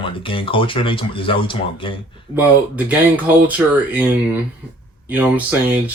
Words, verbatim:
about the gang culture? Is that what you talking about, gang? Well, the gang culture in, you know what I'm saying,